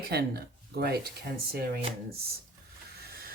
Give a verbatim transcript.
Great Cancerians.